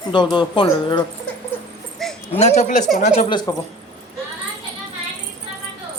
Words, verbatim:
దో దో phone లేదు నా చెప్పులేసుకో నా చెప్పులేసుకోపో